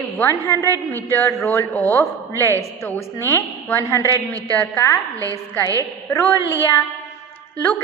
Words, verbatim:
Hundred metre rule of less, तो उसने hundred metre का लेस का एक रोल लिया। लुक